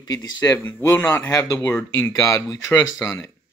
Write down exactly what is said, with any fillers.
fifty-seven will not have the word "In God We Trust" on it.